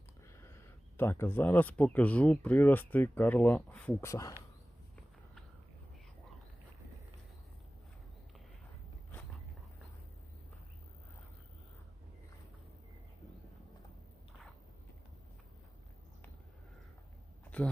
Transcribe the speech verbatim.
Так, а зараз покажу прирости Карла Фукса.